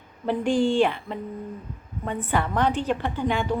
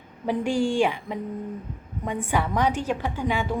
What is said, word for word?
มันดีอ่ะมันมันสามารถที่จะพัฒนาตรง